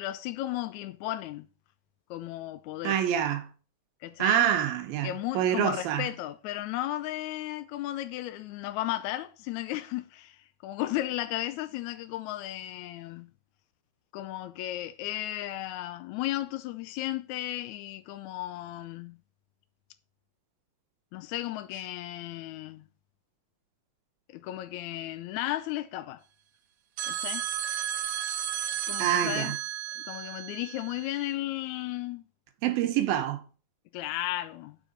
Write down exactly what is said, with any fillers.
pero sí como que imponen como poder. Ah, ya. ¿Cachai? Ah, ya. Que muy, poderosa. Como respeto, pero no de como de que nos va a matar, sino que como cortarle la cabeza, sino que como de como que es muy autosuficiente y como no sé, como que como que nada se le escapa, ¿cachai? Como, ah, que, ya. Como que me dirige muy bien el el principado. Claro,